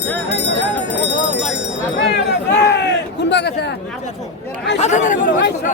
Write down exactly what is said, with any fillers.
কোন বাগ আছে?